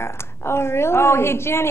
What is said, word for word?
Oh, really? Oh, hey, Jenny.